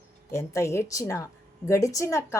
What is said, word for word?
ఎంత ఏడ్చినా గడిచిన